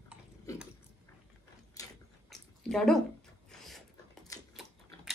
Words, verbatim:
Dạ đúng.